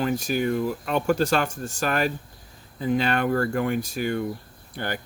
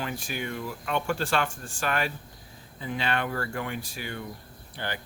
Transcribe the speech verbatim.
going to, I'll put this off to the side, and now we're going to uh,